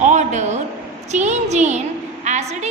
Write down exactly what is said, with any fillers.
order, change in acidic